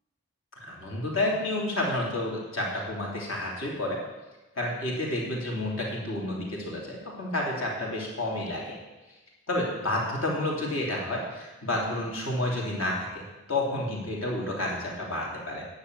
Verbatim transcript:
আনন্দদায়ক নিয়ম সাধারণত চাপটা কমাতে সাহায্যই করে। কারণ এতে দেখবেন যে মনটা কিন্তু অন্যদিকে চলে যায়। তখন কাজের চাপটা বেশ কমই লাগে। তবে বাধ্যতামূলক যদি এটা হয় বা ধরুন সময় যদি না থাকে, তখন কিন্তু এটা উল্টো কাজের চাপটা বাড়াতে পারে।